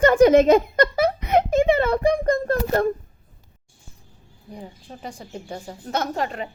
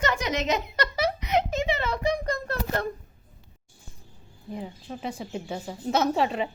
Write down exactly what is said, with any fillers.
कहाँ चले गए? इधर आओ, कम कम कम कम। ये छोटा सा पिद्दा सा दांत काट रहा है।